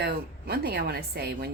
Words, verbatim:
So one thing I want to say, when